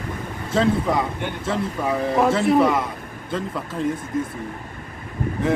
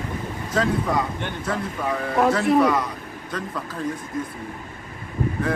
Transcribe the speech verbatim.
Jennifer, Jennifer, Jennifer, Jennifer, Jennifer carry yesterday say